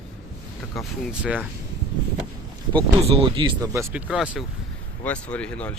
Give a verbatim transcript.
Така функція. По кузову дійсно без підкрасів, весь в оригіналі.